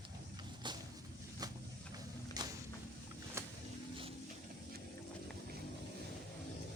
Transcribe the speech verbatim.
(no speech)